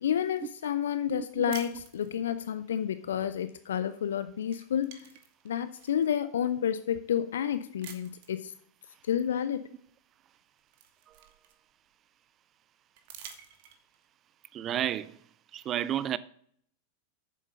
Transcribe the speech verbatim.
Even if someone just likes looking at something because it's colorful or peaceful, that's still their own perspective and experience. It's still valid. Right. So I don't have